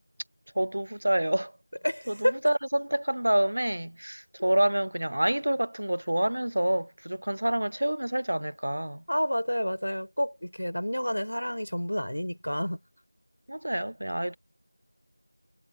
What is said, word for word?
저도 후자예요. 저도 후자를 선택한 다음에 저라면 그냥 아이돌 같은 거 좋아하면서 부족한 사랑을 채우며 살지 않을까. 아, 맞아요, 맞아요. 꼭 이렇게 남녀 간의 사랑이 전부는 아니니까. 맞아요. 그냥 아이돌